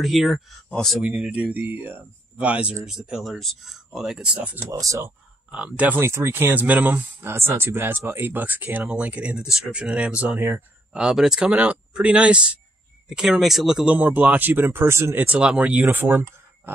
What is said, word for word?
here. Also, we need to do the uh, visors, the pillars, all that good stuff as well. So um, definitely three cans minimum. Uh, it's not too bad. It's about eight bucks a can. I'm gonna link it in the description at Amazon here. Uh, but it's coming out pretty nice. The camera makes it look a little more blotchy, but in person it's a lot more uniform.